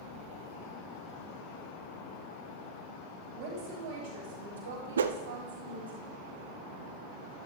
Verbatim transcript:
Winsome waitress with totally responsibility.